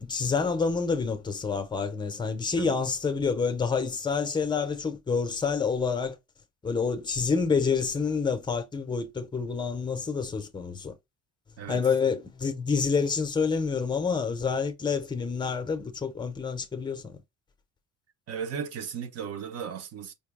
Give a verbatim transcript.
çizen adamın da bir noktası var farkındaysan. Hani bir şey yansıtabiliyor. Böyle daha içsel şeylerde çok görsel olarak böyle o çizim becerisinin de farklı bir boyutta kurgulanması da söz konusu. Hani Evet. böyle di- diziler için söylemiyorum ama özellikle filmlerde bu çok ön plana çıkabiliyor sana. Evet evet kesinlikle orada da aslında